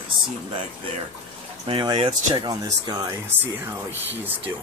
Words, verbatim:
See him back there. But anyway, let's check on this guy, see how he's doing.